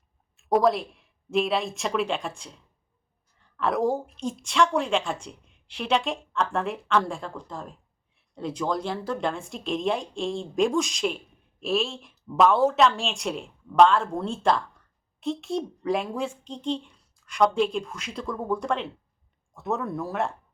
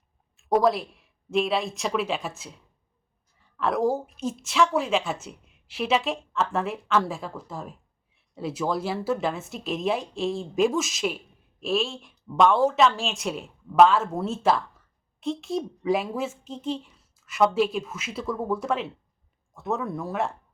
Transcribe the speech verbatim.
ও বলে যে এরা ইচ্ছা করে দেখাচ্ছে, আর ও ইচ্ছা করে দেখাচ্ছে, সেটাকে আপনাদের আনদেখা করতে হবে। তাহলে জলজ্যান্ত ডোমেস্টিক এরিয়ায় এই বেবুসে, এই বারোটা মেয়ে ছেলে, বার বনিতা, কী কী ল্যাঙ্গুয়েজ, কী কী শব্দে একে ভূষিত করবো বলতে পারেন? কত বড় নোংরা!